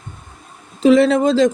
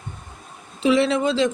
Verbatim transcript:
তুলে নেব। দেখুন